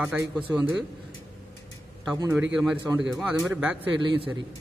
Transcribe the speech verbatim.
Start ஆகி கொசு வந்து டப்புன்னு வெடிக்கிற மாதிரி சவுண்டு கேட்கும். அதே மாதிரி பேக் சைட்லேயும் சரி.